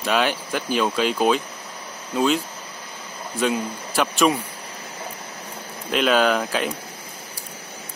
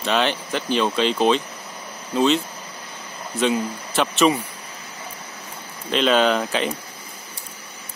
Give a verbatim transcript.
Đấy, rất nhiều cây cối, núi rừng chập trùng. Đây là cái